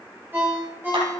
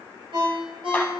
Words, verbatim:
(no speech)